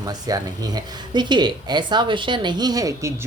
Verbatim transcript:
समस्या नहीं है। देखिए, ऐसा विषय नहीं है कि